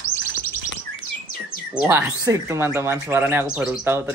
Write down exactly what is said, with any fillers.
Wah, asik teman-teman, suaranya aku baru tahu